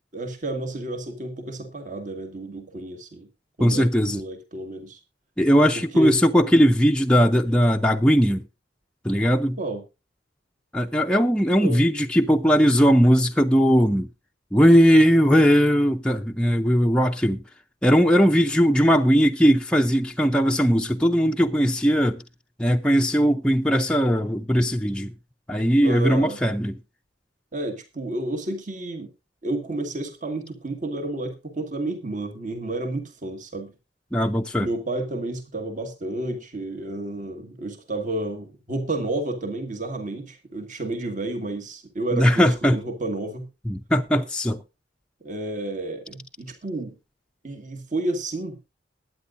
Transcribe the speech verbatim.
Eu acho que a nossa geração tem um pouco essa parada, né, do, do Queen, assim. Com Quando era certeza. moleque, pelo menos. Eu acho que começou Porque, com aquele vídeo da, da, da, da Gwen, tá ligado? qual? É, é um, é um Qual? vídeo que popularizou a música do We Will, tá, é, We Will Rock You. Era um, era um vídeo de uma guinha que, que fazia, que cantava essa música. Todo mundo que eu conhecia é, conheceu o Queen por essa, por esse vídeo. Aí é, virou uma Aham. febre. É, tipo, eu, eu sei que eu comecei a escutar muito Queen quando eu era moleque por conta da minha irmã. Minha irmã era muito fã, sabe? Ah, boto fé. Meu pai também escutava bastante. ahn, Eu escutava Roupa Nova também, bizarramente. Eu te chamei de velho, mas eu era fã escutando Roupa Nova. Só. É, E tipo, e, e foi assim.